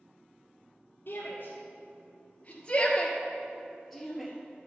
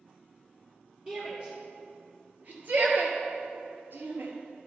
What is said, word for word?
Damn it! Damn it! Damn it!